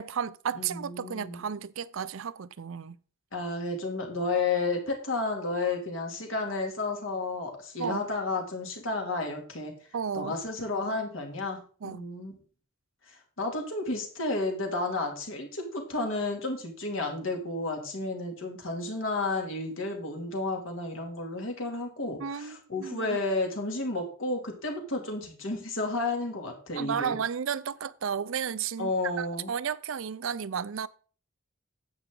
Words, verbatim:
밤, 아침부터 그냥 음, 밤 늦게까지 하거든. 아, 좀 너의 패턴, 너의 그냥 시간을 써서 어, 일하다가 좀 쉬다가 이렇게 너가 어, 스스로 하는 편이야? 어. 음, 나도 좀 비슷해. 근데 나는 아침 일찍부터는 좀 집중이 안 되고 아침에는 좀 단순한 일들, 뭐 운동하거나 이런 걸로 해결하고 음. 오후에 점심 먹고 그때부터 좀 집중해서 하는 것 같아, 어, 나랑 일을. 완전 똑같다. 우리는 진짜 어, 저녁형 인간이 맞나?